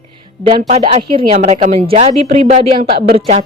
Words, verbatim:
Dan pada akhirnya mereka menjadi pribadi yang tak bercacat